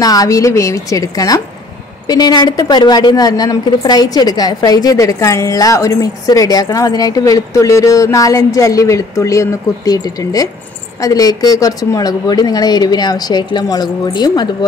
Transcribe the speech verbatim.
ആവിയിൽ വേവിച്ചെടുക്കണം. പിന്നെ അടുത്ത പരിപാടി എന്ന് പറഞ്ഞാൽ നമുക്കിത് ഫ്രൈ ചെയ്തെടുക്കാൻ ഫ്രൈ ചെയ്തെടുക്കാനുള്ള ഒരു മിക്സ് റെഡിയാക്കണം. അതിനായിട്ട് വെളുത്തുള്ളി ഒരു നാലഞ്ച് അല്ലി വെളുത്തുള്ളി ഒന്ന് കുത്തിയിട്ടിട്ടുണ്ട്. അതിലേക്ക് കുറച്ച് മുളക് പൊടി, നിങ്ങളുടെ എരിവിന് ആവശ്യമായിട്ടുള്ള മുളക് പൊടിയും അതുപോലെ